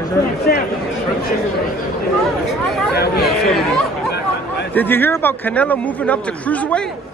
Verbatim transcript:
Did you hear about Canelo moving up to cruiserweight?